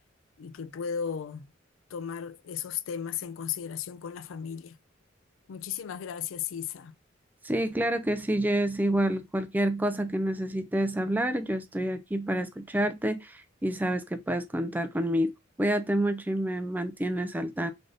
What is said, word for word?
y que puedo tomar esos temas en consideración con la familia. Muchísimas gracias, Isa. Sí, claro que sí, Jess. Igual cualquier cosa que necesites hablar, yo estoy aquí para escucharte y sabes que puedes contar conmigo. Cuídate mucho y me mantienes al tanto.